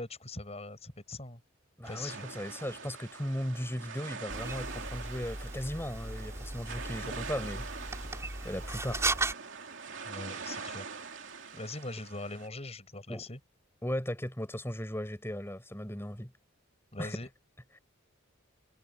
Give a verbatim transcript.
Bah, du coup, ça va, ça va être ça. Hein. Bah ouais, je pense que ça va être ça. Je pense que tout le monde du jeu vidéo, il va vraiment être en train de jouer, enfin, quasiment. Hein. Il y a forcément des gens qui ne comprennent pas, mais la plupart. Ouais, c'est clair. Vas-y, moi je vais devoir aller manger, je vais devoir te laisser. Ouais, t'inquiète, moi de toute façon je vais jouer à G T A là, ça m'a donné envie. Vas-y.